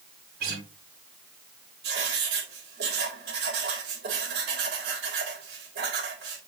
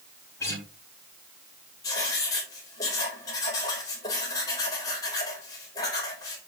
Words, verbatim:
(no speech)